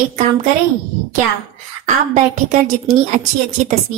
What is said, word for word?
एक काम करें क्या, आप बैठकर जितनी अच्छी अच्छी तस्वीर